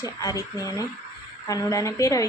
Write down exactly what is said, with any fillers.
છે. આ રીતની એને કાનુડાને પહેરાવી